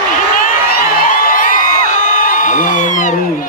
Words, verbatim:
ఎలా ఉన్నారు